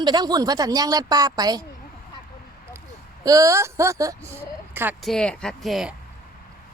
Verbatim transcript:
ไปทั้งพุ่นพระสัญญางลัดป้าไปเออคักแท้คักแท้